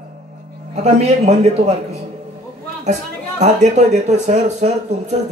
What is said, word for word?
आता मी एक म्हण देतो बारकीशी. हा देतोय देतोय सर सर तुमचं